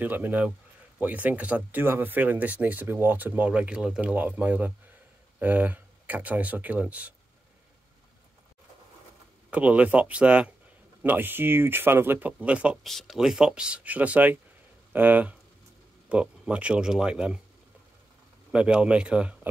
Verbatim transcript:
do let me know what you think, because I do have a feeling this needs to be watered more regularly than a lot of my other uh, cacti and succulents. A couple of lithops there. Not a huge fan of lithops, lithops, should I say, uh, but my children like them. Maybe I'll make a, a